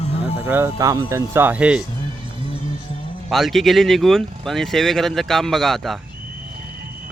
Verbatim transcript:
सगळं काम त्यांचं आहे. पालखी गेली निघून, पण हे सेवेकरांचं काम बघा आता.